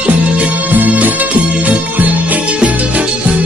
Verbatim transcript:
(no speech)